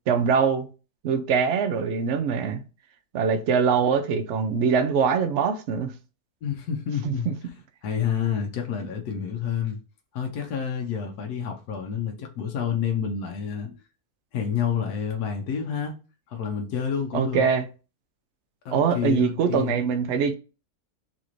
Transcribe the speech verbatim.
trồng rau, nuôi cá, rồi nếu mà gọi là chơi lâu á thì còn đi đánh quái đánh boss nữa. Hay ha, chắc là để tìm hiểu thêm. Thôi chắc uh, giờ phải đi học rồi nên là chắc bữa sau anh em mình lại uh, hẹn nhau lại bàn tiếp ha, hoặc là mình chơi luôn cũng Ok. được. Ủa, Ok, ở gì cuối tuần ok. này mình phải đi